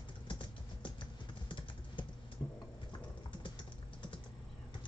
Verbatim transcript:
(no speech)